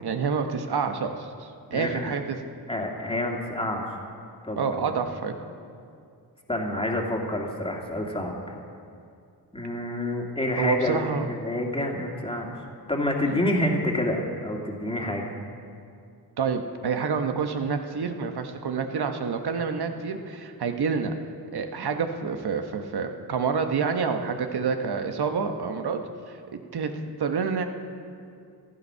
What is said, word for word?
يعني هي ما بتسقعش اقصد، اخر حاجه تسقع. آه هي ما بتسقعش. طب اه اضعف حاجه. استنى عايز افكر الصراحه، سؤال صعب. امم ايه هو الحاجه بصراحه اللي هي ما بتسقعش؟ طب ما تديني هنت كده او تديني حاجه. طيب اي حاجه ما بناكلش منها كتير، ما ينفعش تاكل منها كتير عشان لو كلنا منها كتير هيجي لنا حاجه في في في, في كمرض يعني، او حاجه كده كاصابه امراض تضطرنا